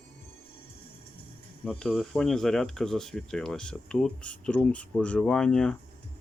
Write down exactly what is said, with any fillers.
На телефоні зарядка засвітилася. Тут струм споживання